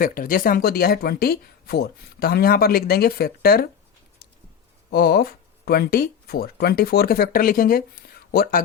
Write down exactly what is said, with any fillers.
Factor, जैसे हमको दिया है ट्वेंटी फोर, तो हम यहाँ पर लिख देंगे factor of twenty four, twenty four के फैक्टर लिखेंगे। और